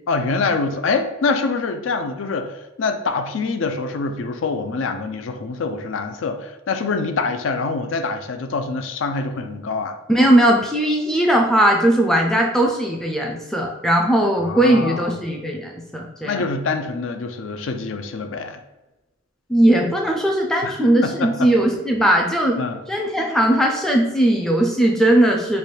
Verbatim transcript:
啊，原来如此，哎，那是不是这样子？就是那打 P V E 的时候，是不是比如说我们两个你是红色，我是蓝色，那是不是你打一下，然后我再打一下，就造成的伤害就会很高啊？没有没有，P V E 的话就是玩家都是一个颜色，然后鲑鱼都是一个颜色，这样。那就是单纯的就是射击游戏了呗。也不能说是单纯的射击游戏吧，就任天堂它设计游戏真的是